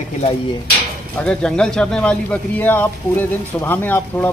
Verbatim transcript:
खिलाइए। अगर जंगल चरने वाली बकरी है, आप पूरे दिन सुबह में आप थोड़ा